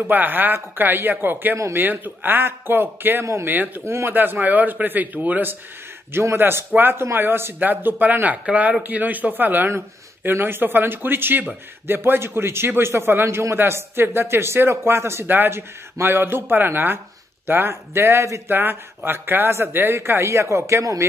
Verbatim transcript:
O barraco cair a qualquer momento, a qualquer momento, uma das maiores prefeituras de uma das quatro maiores cidades do Paraná. Claro que não estou falando, eu não estou falando de Curitiba. Depois de Curitiba, eu estou falando de uma das da terceira ou quarta cidade maior do Paraná, tá? Deve estar, a casa deve cair a qualquer momento.